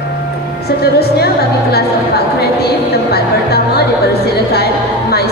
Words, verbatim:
Seterusnya bagi kelas empat kreatif, tempat pertama dipersilakan